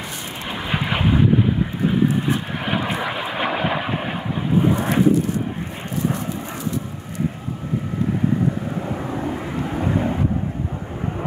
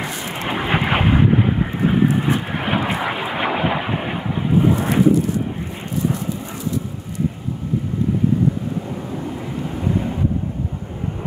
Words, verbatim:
(no speech)